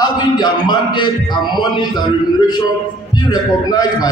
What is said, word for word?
having their mandate and monies and remuneration be recognized by